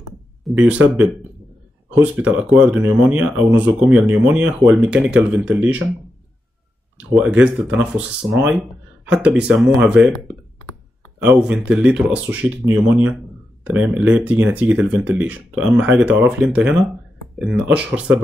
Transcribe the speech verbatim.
بيسبب هوسبيتال اكوارد نيومونيا او نوزوكوميال نيومونيا هو الميكانيكال فنتيليشن، هو اجهزه التنفس الصناعي، حتى بيسموها فاب او فنتيليتور اسوشيتد نيومونيا، تمام، اللي هي بتيجي نتيجه الفنتيليشن. فاهم حاجه تعرف لي انت هنا ان اشهر سبب